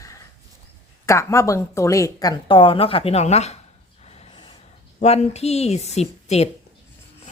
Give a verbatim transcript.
กะมาเบิ่งตัวเลขกันต่อเนาะค่ะพี่น้องเนาะวันที่สิบเจ็ด